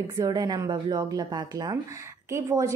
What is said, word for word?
எபிசோட நம்ம vlogல பார்க்கலாம். Keep watching.